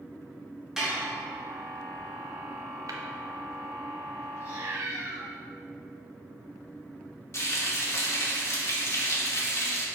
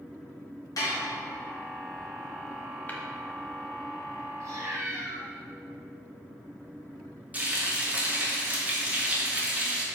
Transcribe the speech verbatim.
(no speech)